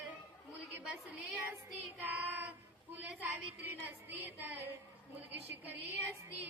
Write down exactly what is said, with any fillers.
मुलगी बसली असती का, फुले सावित्री नसती तर मुलगी शिकली असती